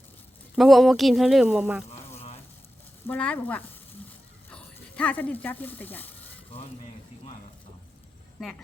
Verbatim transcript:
บ่หัวบ่กินเท่าเดิมบ่มักบ่ร้ายบ่หัวถ้าฉันดิบจับพี่ปฏิญาณเนี่ย